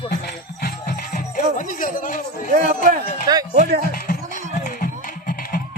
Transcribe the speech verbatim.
போடுறாங்க.